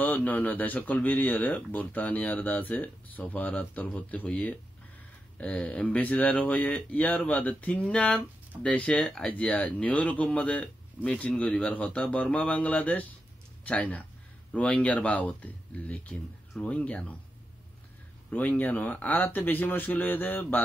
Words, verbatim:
অন্যান্য দেশ সকল বেরিয়ারে বুরতানিয়ার দাসে সফারাত তরফতে হইয়ে এমবেসিডার হয়ে ইয়ার বাদে তিননান দেশে আজিয়া নিউ রকম মাঝে মিটিং করিবার কথা বর্মা বাংলাদেশ চায়না রোহিঙ্গার বাবতে লেকিন রোহিঙ্গা নো রোহিঙ্গা নো আর বেশি মুশকিল হয়ে